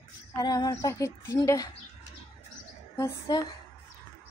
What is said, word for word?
আর আমার পাখির তিনটা বাচ্চা